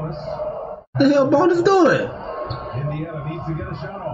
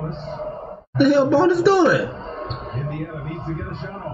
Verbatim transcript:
What the hell Bonus doing? Indiana needs to get a shot off.